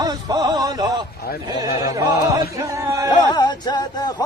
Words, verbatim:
Ein